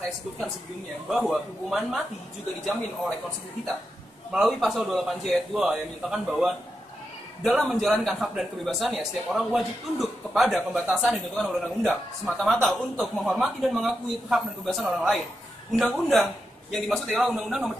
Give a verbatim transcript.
Saya sebutkan sebelumnya bahwa hukuman mati juga dijamin oleh konstitusi kita melalui pasal dua puluh delapan J ayat dua yang menyatakan bahwa dalam menjalankan hak dan kebebasannya, setiap orang wajib tunduk kepada pembatasan yang ditentukan oleh undang-undang semata-mata untuk menghormati dan mengakui hak dan kebebasan orang lain. Undang-undang yang dimaksud adalah Undang-Undang Nomor